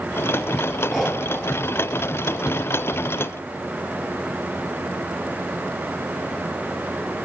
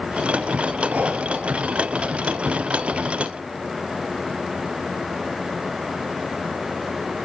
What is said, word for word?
(no speech)